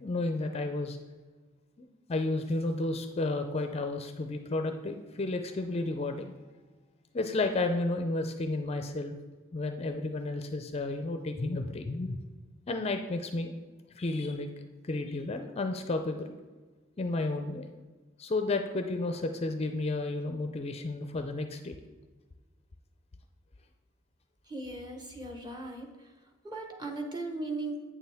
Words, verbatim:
knowing that I was I used you know those uh, quiet hours to be productive feel extremely rewarding. It's like I'm you know investing in myself when everyone else is uh, you know taking a break, and night makes me feel unique, creative, and unstoppable in my own way. So that but you know success gave me a you know motivation for the next day. Yes, you're right. But another meaning